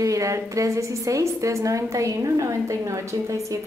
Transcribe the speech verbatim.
escribir al tres uno seis, tres nueve uno, nueve nueve ocho siete.